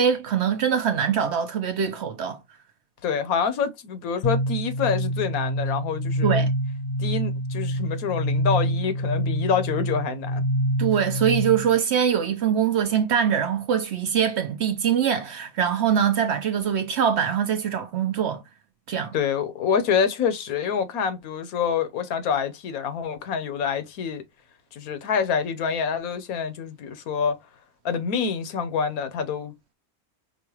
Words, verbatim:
A 可能真的很难找到特别对口的。对，好像说，比比如说第一份是最难的，然后就是对第一就是什么这种零到一，可能比一到九十九还难。对，所以就是说，先有一份工作先干着，然后获取一些本地经验，然后呢，再把这个作为跳板，然后再去找工作，这样。对，我觉得确实，因为我看，比如说我想找 I T 的，然后我看有的 I T，就是他也是 I T 专业，他都现在就是比如说 admin 相关的，他都